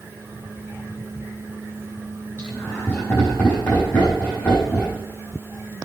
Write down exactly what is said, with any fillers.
(no speech)